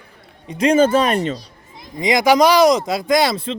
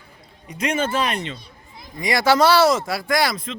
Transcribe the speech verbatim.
Іди на дальню. Ні, там аут, Артем, сюди.